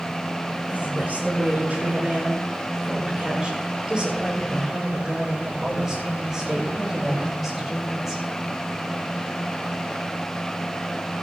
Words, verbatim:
That's the way we treat a man. Oh my gosh, disappointed in having a government always from the state. Look at that.